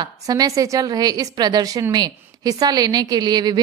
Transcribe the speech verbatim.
समय से चल रहे इस प्रदर्शन में हिस्सा लेने के लिए विभिन्न